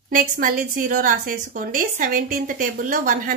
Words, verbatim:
Next మళ్ళీ zero రాసేసుకోండి. Seventeenth టేబుల్లో one